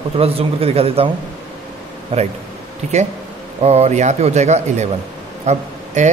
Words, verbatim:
वो थोड़ा सा जूम करके दिखा देता हूँ, राइट, ठीक है। और यहाँ पे हो जाएगा इलेवन। अब